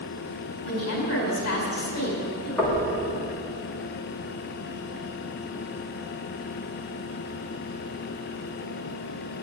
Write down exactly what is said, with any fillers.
When the Emperor was fast asleep,